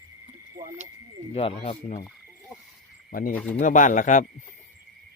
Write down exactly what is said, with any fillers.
ยอดแล้วครับพี่น้องวันนี้ก็สิเมื่อบ้านแล้วครับ